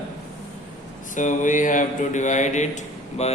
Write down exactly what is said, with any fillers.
So we have to divide it by